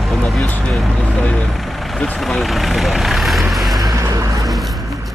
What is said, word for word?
to nawierzchnię dostaje zdecydowanie do